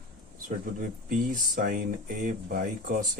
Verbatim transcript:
So it would be P sine A by cos